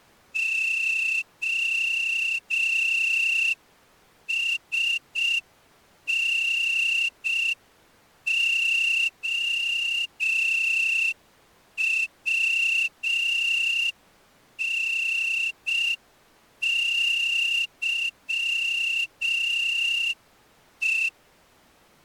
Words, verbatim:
(no speech)